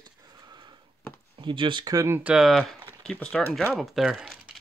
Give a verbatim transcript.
he just couldn't uh, keep a starting job up there.